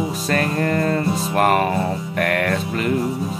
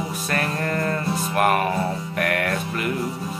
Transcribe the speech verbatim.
Singing the swamp ass blues.